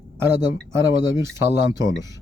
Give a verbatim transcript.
arada arabada bir sallantı olur.